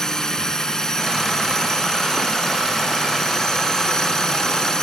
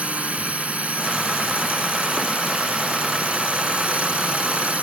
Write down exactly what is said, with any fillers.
(no speech)